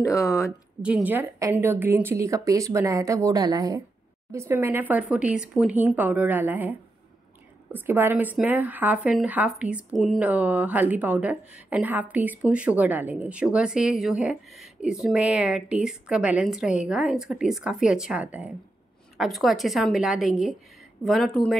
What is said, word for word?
Ginger and green chilli का paste बनाया था वो डाला है। अब इसमें मैंने फोर फोर टी स्पून हींग पाउडर डाला है। उसके बाद हम इसमें half and half tea spoon हल्दी powder and half tea spoon sugar डालेंगे। शुगर से जो है इसमें टेस्ट का बैलेंस रहेगा, इसका टेस्ट काफ़ी अच्छा आता है। अब इसको अच्छे से हम मिला देंगे। वन और टू मिनट